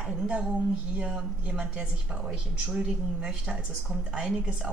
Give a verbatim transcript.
Änderungen hier, jemand, der sich bei euch entschuldigen möchte. Also es kommt einiges auf